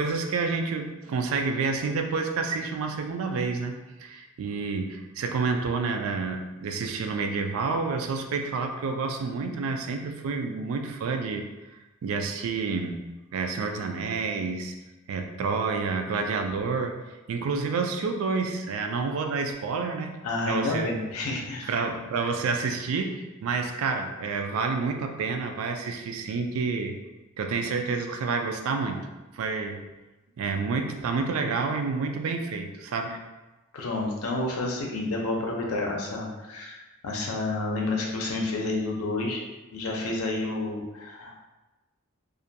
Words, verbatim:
Coisas que a gente consegue ver assim depois que assiste uma segunda vez, né? E você comentou, né, da, desse estilo medieval. Eu sou suspeito de falar porque eu gosto muito, né? Eu sempre fui muito fã de, de assistir é, Senhor dos Anéis, é, Troia, Gladiador. Inclusive eu assisti o dois. É, não vou dar spoiler, né? Ah, pra, você, pra, pra você assistir. Mas, cara, é, vale muito a pena. Vai assistir sim, que, que eu tenho certeza que você vai gostar muito. Foi... É muito, tá muito legal e muito bem feito, sabe? Pronto, então eu vou fazer o seguinte, eu vou aproveitar essa, essa lembrança que você me fez aí do dois e já fez aí o,